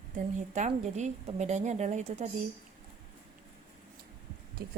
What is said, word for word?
dan hitam, jadi pembedanya adalah itu tadi.